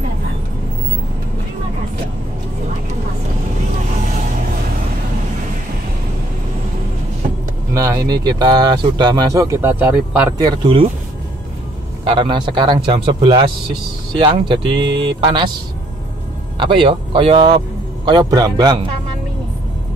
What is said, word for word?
datang. Terima kasih. Silakan masuk. Terima kasih. Nah, ini kita sudah masuk, kita cari parkir dulu. Karena sekarang jam sebelas siang jadi panas. Apa ya? Koyo koyo Brambang.